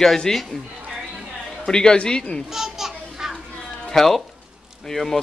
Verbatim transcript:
You guys eating? What are you guys eating? Help? Are you almost